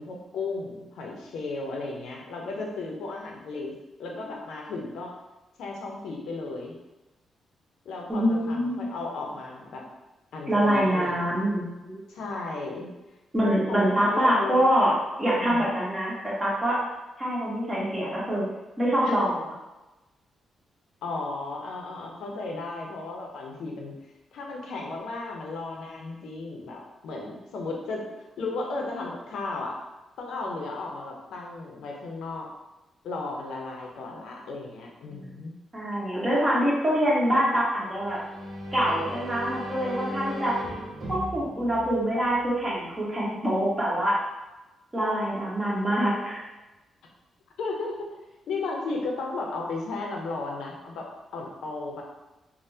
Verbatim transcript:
พวกกุ้งหอยเชลล์อะไรเงี้ยเราก็จะซื้อพวกอาหารทะเลแล้วก็แบบมาถึงก็แช่ช่องฟรีซไปเลยแล้วพอือจะทำค่อยเอาออกมาแบบอันเดียวกันละลายน้ใช่ำเหมือนเหมือนตั๊กอะก็อยากทำแบบนั้นนะแต่ตั๊กก็ใช่มันนิสัยเสียก็คือไม่ชอบลองอ๋อเออเออเออเข้าใจได้เพราะว่าแบบบางทีมันถ้ามันแข็งมากๆมันรอนานจริงแบบเหมือนสมมติจะรู้ว่าเออจะทำกับข้าวอ่ะต้องเอาเนื้อออกมาแบบตั้งไว้ข้างนอกรอมันละลายก่อนละอะไรอย่างเงี้ยอืมใช่ด้วยความที่ตู้เย็นบ้านตั๊กอาจจะแบบเก่าใช่ไหมมันก็เลยค่อนข้างที่จะควบคุมอุณหภูมิไม่ได้คือแข็งคือแข็งโป๊กแบบว่าละลายน้ำนานมากนี่บางทีก็ต้องแบบเอาไปแช่น้ำร้อนนะเอาแบบเอาเอาแบบ